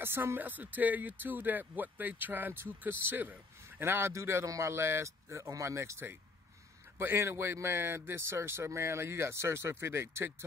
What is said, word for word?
something else to tell you too, that what they trying to consider. And I'll do that on my last, uh, on my next tape. But anyway, man, this Sir Sir, man, you got Sir Sir fifty-eight TikTok.